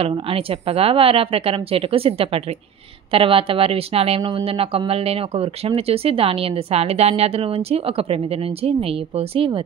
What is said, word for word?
అని చెప్పగా వారు ఆ ప్రకారం చేటుకు సిద్ధపడ్రి. తర్వాత వారి విష్ణాలయంలో ముందున్న కొమ్మలు లేని ఒక వృక్షంను చూసి దాని యందు సాలి ధాన్యాదులు ఉంచి ఒక ప్రమిద నుంచి నెయ్యి పోసి